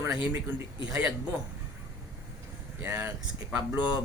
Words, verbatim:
manahimik kundi ihayag mo. Yan, kay Pablo